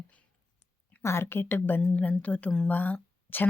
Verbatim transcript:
ಮಾರ್ಕೆಟಿಗೆ ಬಂದ್ರಂತೂ ತುಂಬ ಚೆನ್ನಾಗಿ